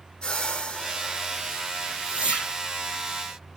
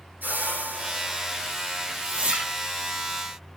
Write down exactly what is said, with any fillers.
(no speech)